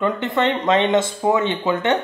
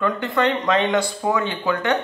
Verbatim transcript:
twenty-five minus four equal to